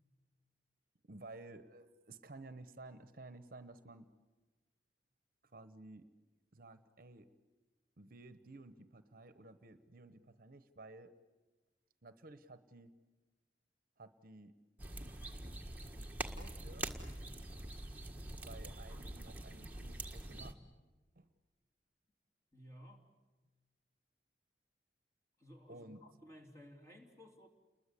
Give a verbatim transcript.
Weil äh, es kann ja nicht sein, es kann ja nicht sein, dass man quasi sagt, ey, wähle die und die Partei oder wähle die und die Partei nicht, weil natürlich hat die, hat die bei einigen auch einen großen Macht. Ja. Also, also Und du meinst deinen Einfluss